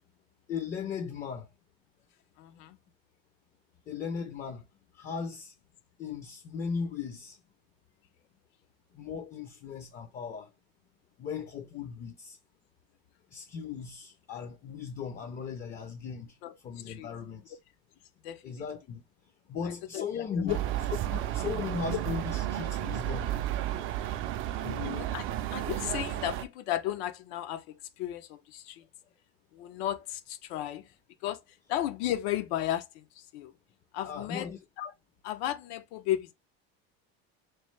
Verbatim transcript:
A learned man, Mm-hmm. a learned man has in s- many ways more influence and power when coupled with skills and wisdom and knowledge that he has gained From the from his streets. environment. Yes, definitely. Exactly. But I totally someone agree. who someone who has only street wisdom, Are, are you saying that people that don't actually now have experience of the streets will not strive? Because that would be a very biased thing to say. Oh. I've uh no, met, it, I've had Nepo babies